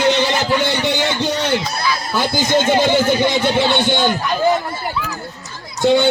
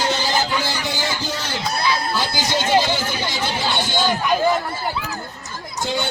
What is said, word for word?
अतिशय जबरदस्त खेळाचं प्रदर्शन